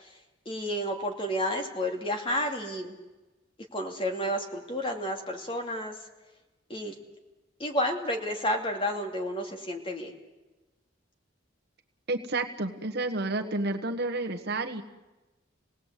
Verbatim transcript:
y en oportunidades poder viajar y, y conocer nuevas culturas, nuevas personas y igual regresar, ¿verdad?, donde uno se siente bien. Exacto, es eso, ¿verdad? Tener dónde regresar y